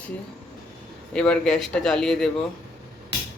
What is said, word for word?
এবার গ্যাসটা জ্বালিয়ে দেব।